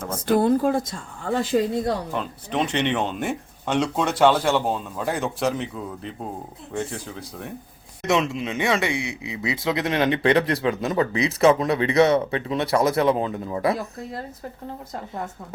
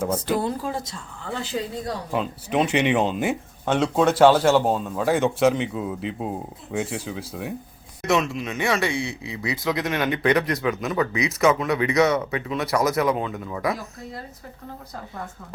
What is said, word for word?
Stone కూడా చాలా షైనీగా ఉంది. స్టోన్ షైనీగా ఉంది, ఆ లుక్ కూడా చాలా చాలా బాగుంది అనమాట. ఇది ఒకసారి మీకు దీపు వేర్ చేసి చూపిస్తుంది. ఇది ఉంటుందండి, అంటే ఈ ఈ బీట్స్ లోకి అయితే నేను అన్ని పేరప్ చేసి పెడుతున్నాను, బట్ బీట్స్ కాకుండా విడిగా పెట్టుకున్నా చాలా చాలా బాగుంటుంది అనమాట.